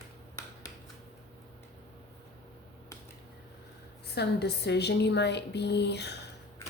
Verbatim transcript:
some decision you might be